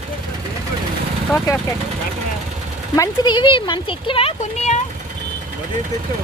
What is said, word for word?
Okay okay మంచిది. ఇవి మన చెట్లువా కొన్నియా?